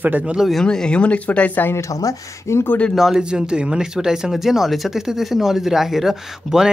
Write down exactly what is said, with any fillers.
expertise मतलब human human expertise चाहिने ठाउँमा इन्कोडेड नलेज जुन त्यो ह्युमन एक्सपर्टाइजसँग जे नलेज छ त्यस्तै त्यस्तै नलेज राखेर बनाइ